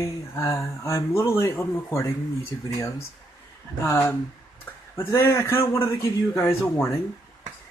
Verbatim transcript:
Uh, I'm a little late on recording YouTube videos, um, but today I kind of wanted to give you guys a warning.